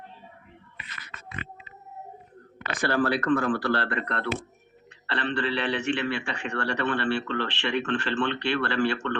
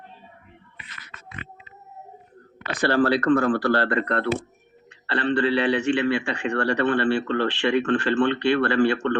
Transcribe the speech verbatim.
अस्सलामुअलैकुम वरहमतुल्लाहि वबरकातुहू। अल्हम्दुलिल्लाहिल्लज़ी लम यत्तखिज़ वलदन व लम यकुल लहु शरीकुन फ़िल मुल्कि व लम यकुल